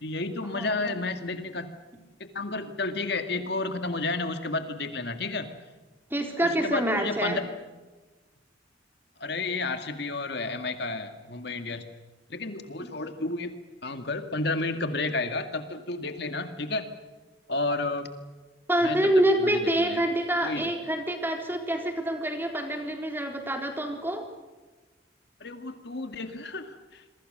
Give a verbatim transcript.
तो यही तो मजा है मैच देखने का। एक काम कर, चल ठीक है, एक ओवर खत्म हो जाए ना, उसके बाद तू देख लेना, ठीक है? किसका किसका मैच है? अरे ये आरसीबी और एमआई का है, मुंबई इंडियंस। लेकिन वो छोड़, तू एक काम कर, पंद्रह मिनट का ब्रेक आएगा, तब तक तू देख लेना, ठीक है? और पंद्रह मिनट में एक घंटे का एक घंटे का एपिसोड कैसे खत्म करेंगे पंद्रह मिनट में? जरा बता दो तो हमको। अरे वो तू देख